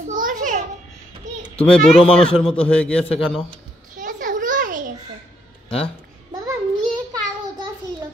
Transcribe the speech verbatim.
তুমি বুড়ো মানুষের মতো হয়ে গিয়েছে কেন? হ্যাঁ